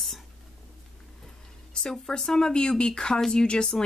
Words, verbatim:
So for some of you, because you just